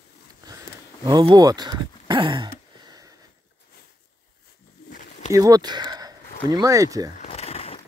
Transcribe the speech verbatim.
Вот. И вот, понимаете,